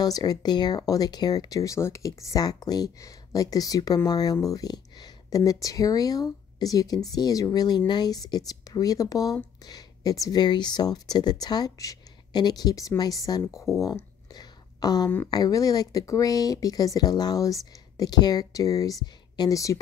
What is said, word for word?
are there, all the characters look exactly like the Super Mario movie. The material, as you can see, is really nice. It's breathable, it's very soft to the touch, and it keeps my son cool. Um, I really like the gray because it allows the characters and the Super